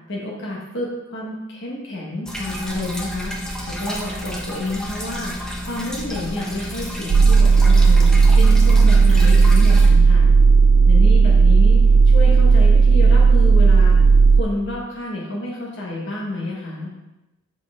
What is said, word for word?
เป็นโอกาสฝึกความเข้มแข็งทางอารมณ์นะคะแล้วก็บอกตัวเองนะคะว่าความล้มเหลวเนี่ยไม่ใช่สิ่งที่บอกว่าเป็นคนแบบไหนทั้งหมดค่ะในนี่แบบนี้ช่วยเข้าใจวิธีรับมือเวลาคนรอบข้างเนี่ยเขาไม่เข้าใจบ้างไหมอะคะ